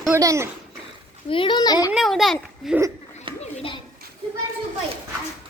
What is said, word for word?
ഉടൻ വീടും എന്നെ വിടാൻ